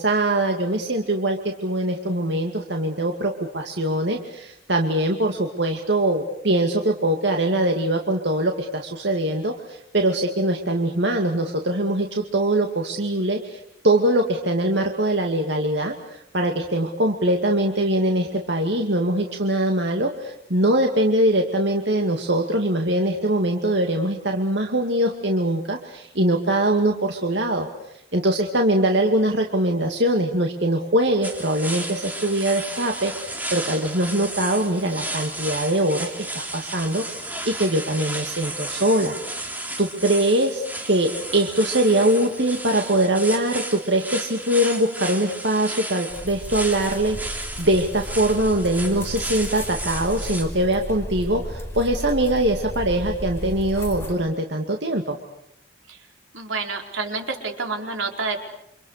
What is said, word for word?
cansada, yo me siento igual que tú en estos momentos, también tengo preocupaciones, también, por supuesto, pienso que puedo quedar en la deriva con todo lo que está sucediendo, pero sé que no está en mis manos. Nosotros hemos hecho todo lo posible, todo lo que está en el marco de la legalidad para que estemos completamente bien en este país, no hemos hecho nada malo, no depende directamente de nosotros y más bien en este momento deberíamos estar más unidos que nunca y no cada uno por su lado. Entonces también darle algunas recomendaciones, no es que no juegues, probablemente esa es tu vida de escape, pero tal vez no has notado, mira, la cantidad de horas que estás pasando y que yo también me siento sola. ¿Tú crees que esto sería útil para poder hablar? ¿Tú crees que sí pudieran buscar un espacio, tal vez tú hablarle de esta forma donde él no se sienta atacado, sino que vea contigo pues esa amiga y esa pareja que han tenido durante tanto tiempo? Bueno, realmente estoy tomando nota de